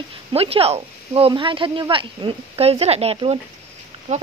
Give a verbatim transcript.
Mỗi chậu gồm hai thân như vậy. Cây rất là đẹp luôn.